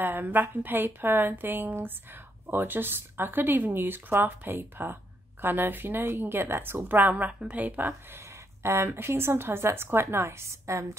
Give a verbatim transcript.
um, wrapping paper and things, or just, I could even use craft paper, kind of, you know, you can get that sort of brown wrapping paper. Um, I think sometimes that's quite nice um,